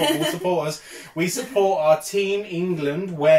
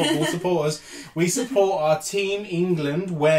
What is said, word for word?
football supporters. We support our team, England, where